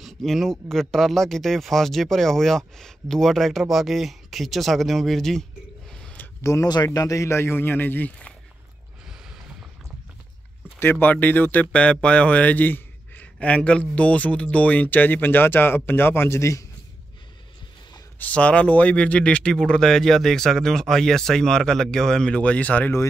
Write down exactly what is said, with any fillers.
ਇਹਨੂੰ ਟਰਾਲਾ ਕਿਤੇ ਫਸ ਜੇ ਭਰਿਆ ਹੋਇਆ ਦੂਆ ਟਰੈਕਟਰ ਪਾ ਕੇ ਖਿੱਚ ਸਕਦੇ ਹੋ ਵੀਰ ਜੀ। ਦੋਨੋਂ ਸਾਈਡਾਂ ਤੇ ਹੀ ਲਾਈ ਹੋਈਆਂ ਨੇ ਜੀ। ਤੇ ਬਾਡੀ ਦੇ ਉੱਤੇ ਪੈਪ ਪਾਇਆ ਹੋਇਆ ਹੈ ਜੀ। ਐਂਗਲ ਦੋ ਸੂਤ ਦੋ ਇੰਚ ਹੈ ਜੀ, ਪੰਜਾਹ ਚਾ ਪੰਜਾਹ ਪੰਜ ਦੀ। ਸਾਰਾ ਲੋਹਾ ਹੀ ਵੀਰ जी डिस्ट्रीब्यूटर का है जी। आ देख सकते हो आई एस आई मार्का लगे हुआ मिलेगा जी सारे लोहे